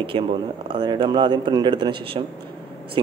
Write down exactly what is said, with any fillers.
വയ്ക്കാൻ പോകുന്നത്. അതിനായിട്ട് നമ്മൾ ആദ്യം പ്രിൻ്റ് എടുത്തതിന് ശേഷം